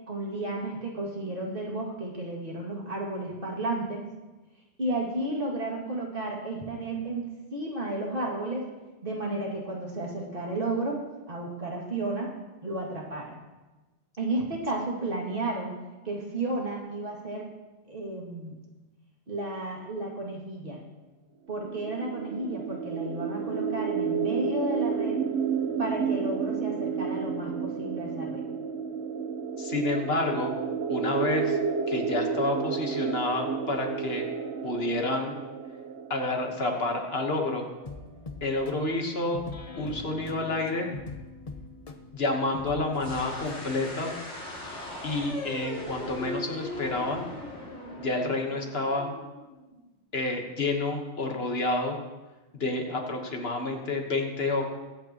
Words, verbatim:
con lianas que consiguieron del bosque y que les dieron los árboles parlantes, y allí lograron colocar esta net encima de los árboles, de manera que cuando se acercara el ogro a buscar a Fiona, lo atrapara. En este caso planearon que Fiona iba a ser em, la, la conejilla. ¿Por qué era la conejilla? Porque la iban a colocar en el medio de la red para que el ogro se acercara lo más posible a esa red. Sin embargo, una vez que ya estaba posicionada para que pudieran agarrar, atrapar al ogro, el ogro hizo un sonido al aire llamando a la manada completa y en cuanto menos se lo esperaban, ya el reino estaba eh, lleno o rodeado de aproximadamente veinte ogros.